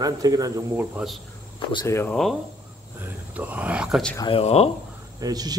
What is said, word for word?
한택이라는 종목을 보세요. 똑같이 가요. 주식